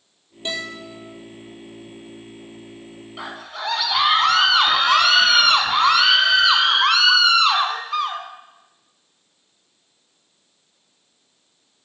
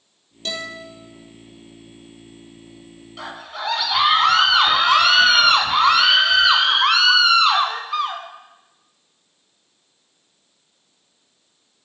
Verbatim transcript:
(no speech)